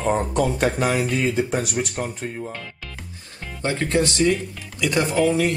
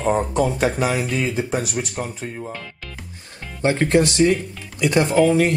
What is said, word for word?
or contact ninety, it depends which country you are. Like you can see, it have only